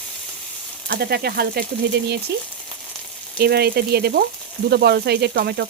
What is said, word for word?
আদাটাকে হালকা একটু ভেজে নিয়েছি। এবার এতে দিয়ে দেব দুটো বড় সাইজের টমেটো